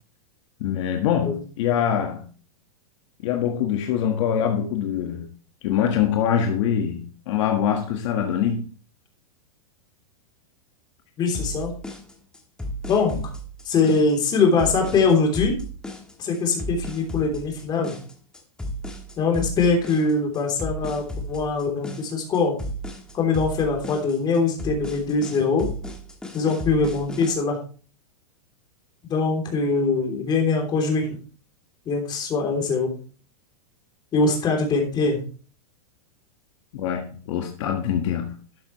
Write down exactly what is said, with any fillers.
Mais bon, il y a, il y a beaucoup de choses encore, il y a beaucoup de, de matchs encore à jouer. On va voir ce que ça va donner. Oui, c'est ça. Donc, si le Barça perd aujourd'hui, c'est que c'était fini pour les demi-finales. Et on espère que le Barça va pouvoir remonter ce score. Comme ils l'ont fait la fois dernière où ils étaient menés deux zéro, ils ont pu remonter cela. Donc, euh, rien n'est encore joué, bien que ce soit un zéro. Et au stade d'Inter. Ouais, au stade d'Inter.